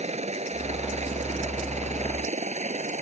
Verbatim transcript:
(no speech)